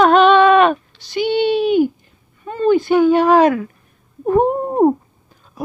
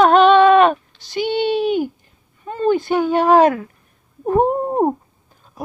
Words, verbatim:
¡Ah! ¡Sí! ¡Muy señor! ¡Uh!